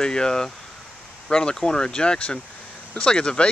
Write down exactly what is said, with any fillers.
Uh, right on the corner of Jackson. Looks like it's a vacant.